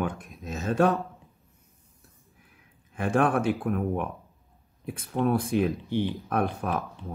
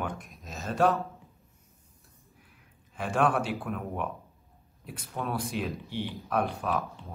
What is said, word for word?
هذا هذا غادي يكون هو اكسبونونسيال اي الفا